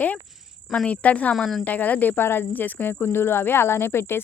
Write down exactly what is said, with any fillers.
మన ఇత్తడి సామాన్లు ఉంటాయి కదా దీపారాధన చేసుకునే కుందులు అవి అలానే పెట్టేసి